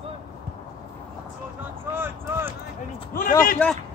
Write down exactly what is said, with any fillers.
Ja, ja.